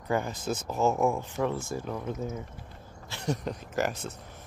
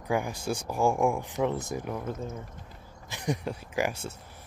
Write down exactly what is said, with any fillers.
Grass is all frozen over there. Grass is